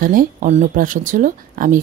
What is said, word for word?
এখানে অন্নপ্রাশন ছিল, আমি